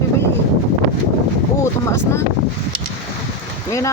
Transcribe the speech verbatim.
Oo, tumaas na. Ngayon na.